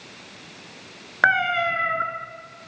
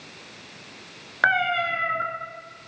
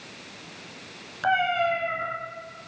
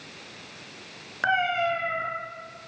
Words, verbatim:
(no speech)